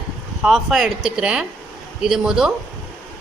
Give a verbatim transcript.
ஹாஃபாக எடுத்துக்கிறேன். இது மொதல்